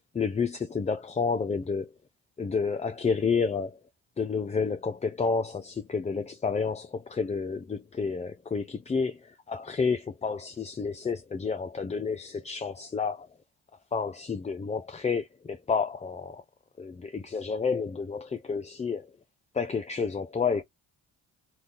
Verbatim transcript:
Le but, c'était d'apprendre et de, de acquérir de nouvelles compétences ainsi que de l'expérience auprès de, de tes euh, coéquipiers. Après, il faut pas aussi se laisser, c'est-à-dire on t'a donné cette chance-là afin aussi de montrer, mais pas en euh, d'exagérer, mais de montrer que aussi tu as quelque chose en toi et